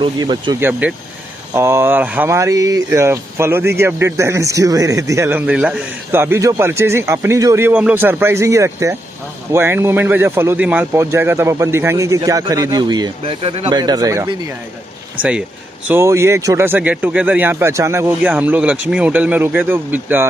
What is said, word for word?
की बच्चों की अपडेट और हमारी फलोदी की अपडेट तो एमएसक्यू में रहती है अल्हम्दुलिल्लाह। तो अभी जो परचेजिंग अपनी जो हो रही है वो हम लोग सरप्राइजिंग ही रखते हैं, वो एंड मोमेंट में जब फलोदी माल पहुंच जाएगा तब अपन दिखाएंगे कि क्या खरीदी हुई है, बेटर रहेगा। सही है। सो so, ये एक छोटा सा गेट टुगेदर यहाँ पे अचानक हो गया। हम लोग लक्ष्मी होटल में रुके तो